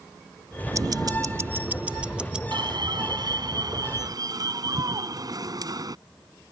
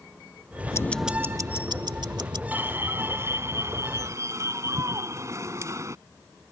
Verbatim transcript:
(no speech)